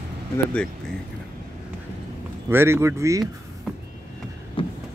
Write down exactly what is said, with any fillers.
इधर देखते हैं। Very good we